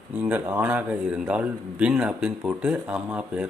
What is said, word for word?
நீங்கள் ஆணாக இருந்தால் பின் அப்படின்னு போட்டு அம்மா பெயர்